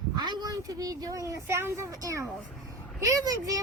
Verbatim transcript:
I'm going to be doing the sounds of animals. Here's an example.